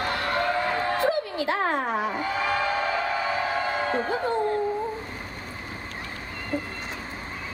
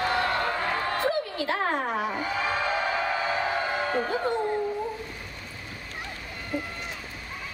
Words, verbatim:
프롬입니다.